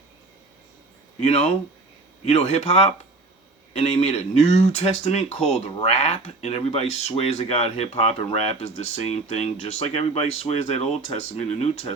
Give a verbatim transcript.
You know, you know hip hop, and they made a New Testament called rap, and everybody swears to God hip hop and rap is the same thing, just like everybody swears that Old Testament and New Testament